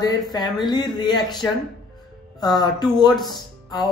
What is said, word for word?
their family reaction uh, towards